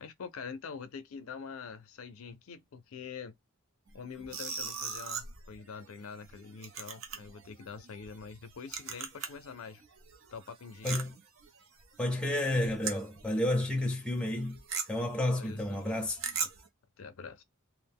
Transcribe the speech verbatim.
Mas, pô, cara, então, vou ter que dar uma saidinha aqui, porque um amigo meu também tá indo fazer uma coisa, dar uma treinada na academia, então aí eu vou ter que dar uma saída, mas depois, se quiser, a gente pode conversar mais. Tá o papo em dia. Pode, pode crer, Gabriel. Valeu as dicas de filme aí. Até uma próxima, então. Um Beleza. abraço. Até a próxima.